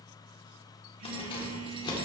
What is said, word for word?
(no speech)